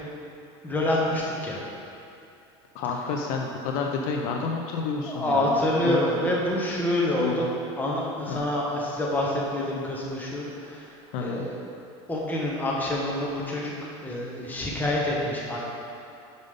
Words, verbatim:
LoL'atmıştık ya. Kanka sen bu kadar detayı nereden hatırlıyorsun? Aa, hatırlıyorum ve bu şöyle oldu. An sana size bahsetmediğim kısmı şu. Ee, o günün akşamında bu çocuk e, şikayet etmiş